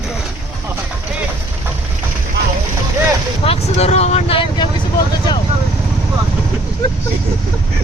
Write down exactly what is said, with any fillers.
Bak sınırı aman neyim gelmesi bolda çav.